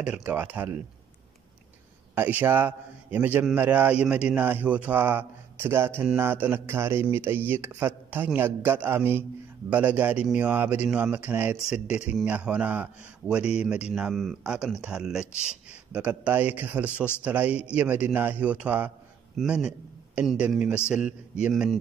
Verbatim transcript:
አድርገዋታል። አይሻ የመጀመሪያ የመዲና ህይወቷ ትጋትና ጥንካሬ የሚጠይቅ ፈታኝ አጋጣሚ በለጋድሚዋ በዲኗ ምክንያት ስደተኛ ሆና ወደ መዲናም አቅንታለች። በቀጣይ ክፍል ሶስት ላይ የመዲና ህይወቷ ምን እንደሚመስል የምን